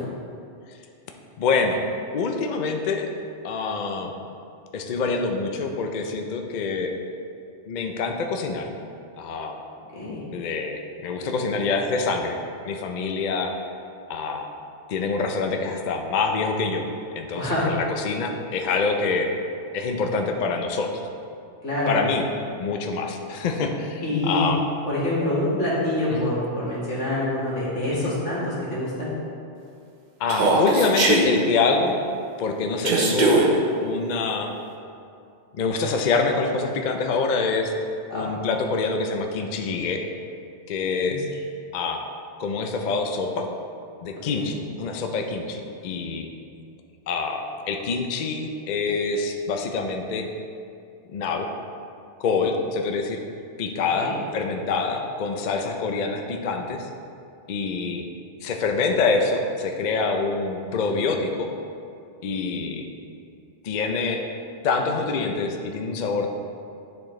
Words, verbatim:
Bueno, últimamente ah, estoy variando mucho porque siento que me encanta cocinar. Ah, de- me gusta cocinar ya desde sangre. Mi familia ah, tienen un restaurante que es hasta más viejo que yo. Entonces, la cocina es algo que es importante para nosotros. Para Claro. mí, mucho más. Y, Am, por ejemplo, un platillo ujú. por por mencionar alguno de de esos tantos que te gustan. Ah, Talk is últimamente el cheap. que hago, porque no sé, Just do it. tengo una me gusta saciarme con las cosas picantes ahora, es un plato coreano que se llama kimchi jjigae, que es, ah, como un estofado sopa de kimchi, una sopa de kimchi. Y, ah, el kimchi es básicamente nabo, col, se podría decir, picada, Okey. fermentada, con salsas coreanas picantes, y se fermenta eso, se crea un probiótico y tiene tantos nutrientes y tiene un sabor